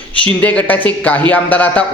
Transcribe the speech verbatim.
शिंदे गटाचे काही आमदार आता